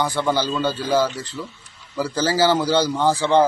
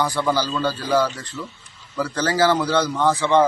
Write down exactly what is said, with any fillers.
మహాసభ నల్గొండ జిల్లా అధ్యక్షులు మరి తెలంగాణ ముదిరాజ్ మహాసభ